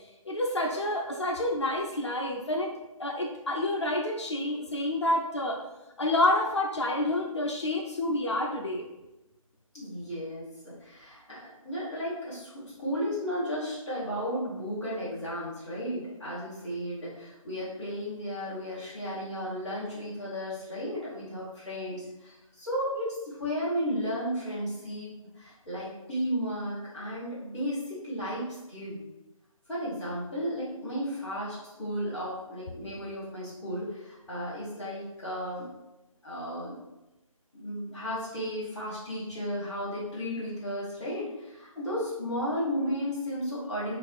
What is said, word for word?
It was such a such a nice life, and it uh, it uh, you're right in saying saying that uh, a lot of our childhood uh, shapes who we are today. Yes. Uh, no, like s- school is not just about book and exams, right? As you said, we are playing there, we are sharing our lunch with others, right? With our friends. So it's where we learn friendship, like teamwork and basic life skill. For example, like my first school of like memory of my school uh, is like um, uh, mm, has day fast teacher, how they treat with us, right? Those small moments seem so ordinary